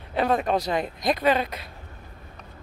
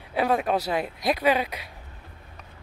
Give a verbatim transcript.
En wat ik al zei, hekwerk.